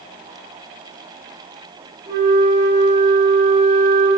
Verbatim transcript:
(no speech)